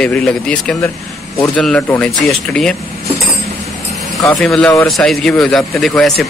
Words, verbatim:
Delivery लगती है इसके अंदर। ओरिजिनल नट होने चाहिए, स्टडी है काफी मतलब, और साइज के भी हो जाते हैं। देखो ऐसे